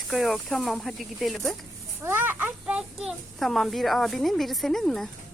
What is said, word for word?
Başka yok. Tamam hadi gidelim. Tamam, biri abinin, biri senin mi?